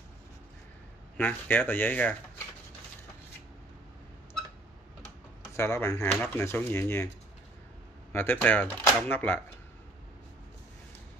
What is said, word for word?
nè, kéo tờ giấy ra, sau đó bạn hạ nắp này xuống nhẹ nhàng, và tiếp theo là đóng nắp lại.